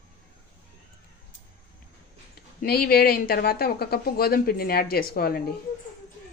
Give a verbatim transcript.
నెయ్యి వేడైన తర్వాత ఒక కప్పు గోధుమ పిండిని యాడ్ చేసుకోవాలండి.